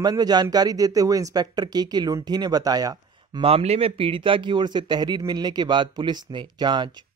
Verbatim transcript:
संबंध में जानकारी देते हुए इंस्पेक्टर के के लुंठी ने बताया, मामले में पीड़िता की ओर से तहरीर मिलने के बाद पुलिस ने जांच